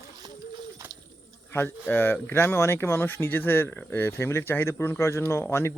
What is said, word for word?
গ্রামে অনেকে মানুষ নিজেদের ফ্যামিলির চাহিদা পূরণ করার জন্য অনেক